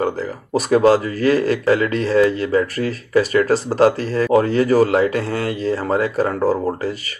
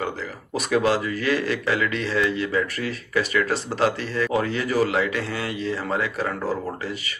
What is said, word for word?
कर देगा। उसके बाद जो ये एक एलईडी है ये बैटरी का स्टेटस बताती है और ये जो लाइटें हैं ये हमारे करंट और वोल्टेज